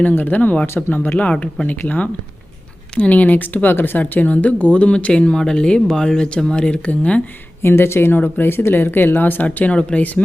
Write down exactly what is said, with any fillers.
வேணுங்கிறத நம்ம வாட்ஸ்அப் நம்பரில் ஆர்டர் பண்ணிக்கலாம். நீங்கள் நெக்ஸ்ட்டு பார்க்குற ஷார்ட் செயின் வந்து கோதுமை செயின் மாடல்லே பால் வச்ச மாதிரி இருக்குங்க. இந்த செயினோட ப்ரைஸ், இதில் இருக்க எல்லா ஷார்ட் செயினோட ப்ரைஸுமே